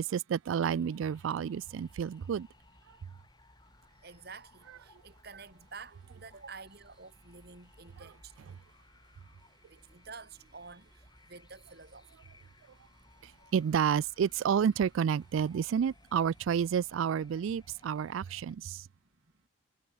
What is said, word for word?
Places that align with your values and feel good. Exactly. It connects back to that idea of living intentionally, which we touched on with the philosophy. It does. It's all interconnected, isn't it? Our choices, our beliefs, our actions.